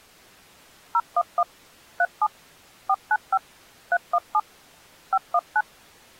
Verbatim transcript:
(no speech)